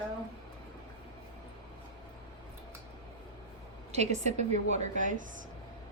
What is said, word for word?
Take a sip of your water, guys.